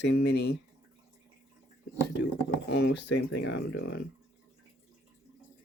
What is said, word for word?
a mini to do almost the same thing I'm doing.